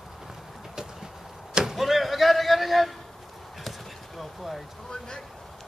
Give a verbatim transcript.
Hold it, again, again, again. Well played. Come on, Nick.